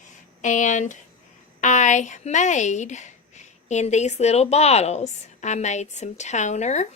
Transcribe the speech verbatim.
And I made, in these little bottles, I made some toner,